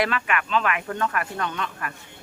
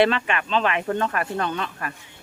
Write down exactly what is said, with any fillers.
มากราบมาไหว้เพิ่นเนาะค่ะพี่น้องเนาะค่ะ